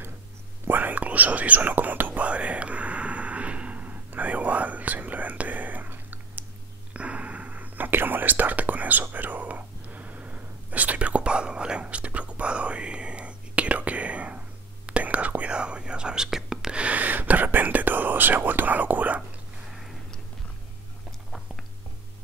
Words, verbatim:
Bueno, incluso si sueno como tu padre, mmm, me da igual, simplemente mmm, no quiero molestarte con eso, pero estoy preocupado, ¿vale? Estoy preocupado y, y quiero que tengas cuidado. Ya sabes que de repente todo se ha vuelto una locura.